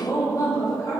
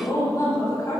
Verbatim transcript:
Oh, love,